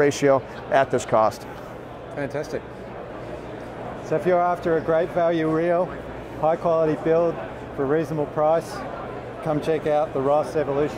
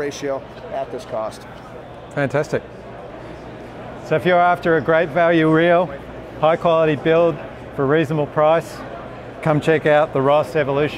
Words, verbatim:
ratio at this cost. Fantastic. So if you're after a great value reel, high quality build for a reasonable price, come check out the Ross Evolution.